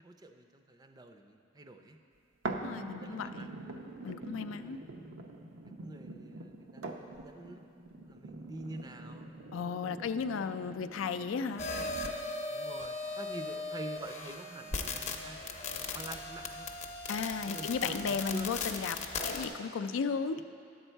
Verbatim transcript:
hỗ trợ mình trong thời gian đầu để mình thay đổi ấy. Đúng rồi, mình cũng vậy, mình cũng may mắn. Những người người ta dẫn là mình đi như nào. Ồ, là có những người thầy vậy hả? Đúng rồi, các ví dụ thầy gọi thầy không hẳn online trên mạng. À, kiểu như bạn bè mình vô tình gặp, cái gì cũng cùng chí hướng.